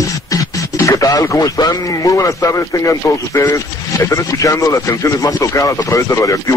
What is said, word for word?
¿Qué tal? ¿Cómo están? Muy buenas tardes, tengan todos ustedes. Están escuchando las canciones más tocadas a través de Radioactivo